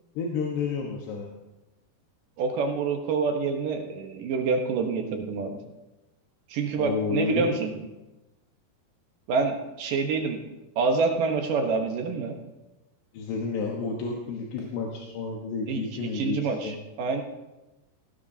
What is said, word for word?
ve gönderiyorum mesela. Okan Burukov var yerine Jürgen Klopp'u getirdim abi. Çünkü bak hmm. ne biliyor musun? Ben şey değilim. Azatmer maçı vardı abi, izledin mi? İzledim ya. O dört birlik ilk maç sonra değil. İlk, ikinci, ikinci maç. Aynen.